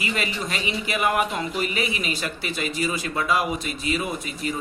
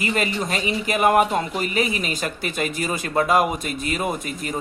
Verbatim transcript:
ही value है, इनके अलावा तो हम कोई ले ही नहीं सकते, चाहे जीरो से बड़ा हो, चाहे जीरो हो, चाहे जीरो